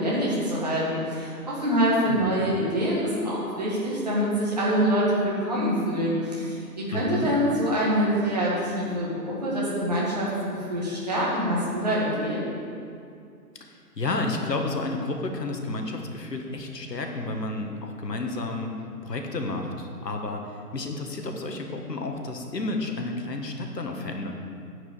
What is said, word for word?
lebendig zu halten. Offenheit für neue Ideen ist auch wichtig, damit sich alle Leute willkommen fühlen. Wie könnte Mhm. denn so eine kreative Gruppe das Gemeinschaftsgefühl stärken? Hast du da Ideen? Ja, ich glaube, so eine Gruppe kann das Gemeinschaftsgefühl echt stärken, weil man auch gemeinsam Projekte macht. Aber mich interessiert, ob solche Gruppen auch das Image einer kleinen Stadt dann auch verändern.